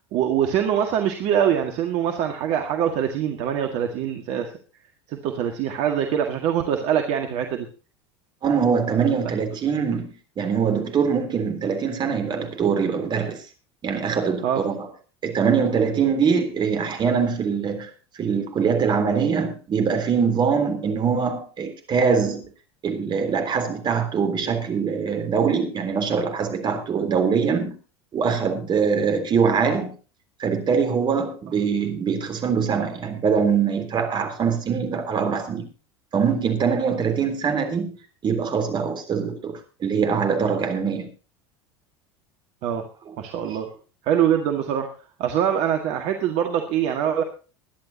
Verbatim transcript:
و- وسنه مثلا مش كبير قوي، يعني سنه مثلا حاجه حاجه و30 تمانية وتلاتين ستة وتلاتين حاجه زي كده، فعشان كده كنت بسالك يعني في الحته دي. أما هو تمانية وتلاتين، يعني هو دكتور ممكن تلاتين سنة يبقى دكتور، يبقى مدرس يعني أخذ اه. الدكتوراه. ال تمانية وتلاتين دي إيه، أحيانا في ال في الكليات العملية بيبقى فيه نظام إن هو اجتاز ال- الأبحاث بتاعته بشكل دولي، يعني نشر الأبحاث بتاعته دوليا وأخذ كيو عالي، فبالتالي هو بي- بيتخصم له سنة، يعني بدل ما يترقى على خمس سنين يترقى على أربع سنين. فممكن تمانية وتلاتين سنة دي يبقى خلاص بقى أستاذ دكتور، اللي هي أعلى درجة علمية. اه ما شاء الله، حلو جدا بصراحه. اصل انا انا حته برضك ايه يعني، انا